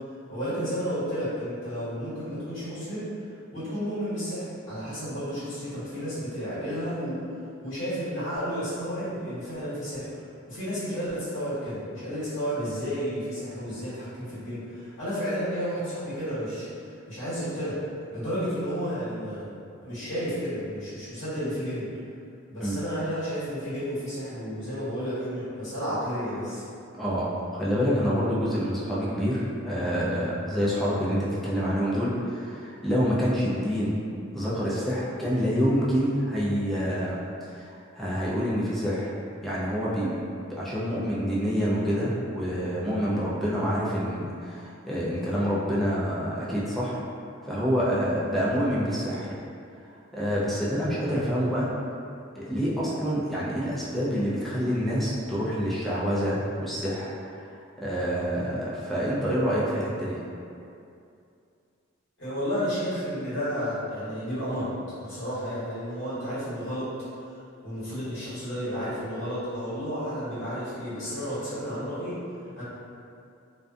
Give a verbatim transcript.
ولكن زي ما انا قلت لك، انت ممكن ما تكونش مسلم وتكون مؤمن بالسماء، على حسب برضه شخصيتك. في ناس بتعقلها و... وشايف ان عقله يستوعب ان فعلا في سحر، وفي ناس مش قادره تستوعب كده، مش قادره يستوعب ازاي في سحر وازاي يتحكم في الجن. انا فعلا ليا واحد صاحبي كده مش مش عايز يقتنع، لدرجه ان هو يعني مش شايف كده، مش مش مصدق ان في جن. بس مم. انا انا شايف ان في جن وفي سحر، وزي ما بقول لك مساله عقليه بس. اه، خلي بالك انا برضو جزء من صحابي كبير، آه زي صحابك اللي انت بتتكلم عليهم دول، لو ما كانش الدين ذكر السحر كان لا يمكن هي ه- هيقول ان في سحر. يعني هو بي عشان مؤمن دينيا وكده ومؤمن بربنا وعارف ان آه، ان كلام ربنا اكيد صح، فهو آه، بقى مؤمن بالسحر. آه، بس اللي انا مش قادر افهمه بقى، ليه اصلا؟ يعني ايه الاسباب اللي بتخلي الناس تروح للشعوذه والسحر؟ آه فانت ايه رايك في الحته دي؟ إيه والله انا شايف ان ده يعني بيبقى مرض بصراحه، يعني لان هو انت عارف انه غلط، والمفروض ان الشخص ده يبقى عارف انه غلط، او الله اعلم بيبقى عارف ايه. بس انا لو تسالني عن رايي،